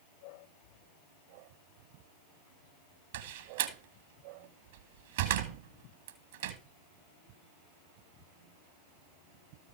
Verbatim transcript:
(no speech)